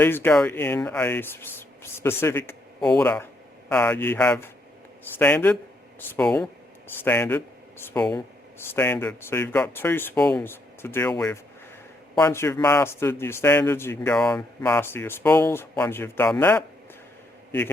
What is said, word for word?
These go in a specific order. Uh, you have standard, spool, standard, spool, standard. So you've got two spools to deal with. Once you've mastered your standards, you can go on master your spools. Once you've done that,